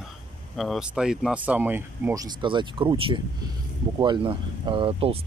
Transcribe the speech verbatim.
стоит на самой, можно сказать, круче, буквально толстой